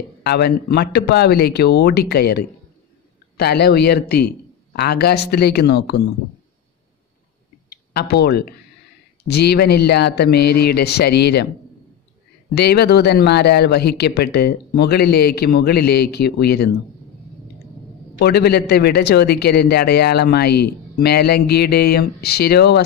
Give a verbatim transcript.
അവൻ മട്ടുപ്പാവിലേക്ക് ഓടിക്കയറി. തല ഉയർത്തി ആകാശത്തിലേക്ക് നോക്കുന്നു. അപ്പോൾ ജീവനില്ലാത്ത മേരിയുടെ ശരീരം ദൈവദൂതന്മാരാൽ വഹിക്കപ്പെട്ട് മുകളിലേക്ക് മുകളിലേക്ക് ഉയരുന്നു. ഒടുവിലത്തെ വിട ചോദിക്കലിൻ്റെ അടയാളമായി മേലങ്കിയുടെയും ശിരോവ